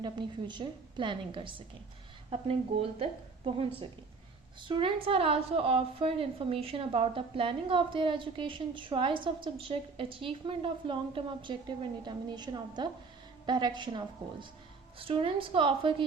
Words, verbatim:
अपनी future planning कर सकें, अपने गोल तक पहुंच सकें। Students are also offered information about the planning of their education, choice of subject, achievement of long-term objective and determination of the direction of goals. Students को offer की